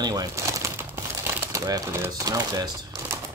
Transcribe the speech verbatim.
Anyway, let's go after this smell test.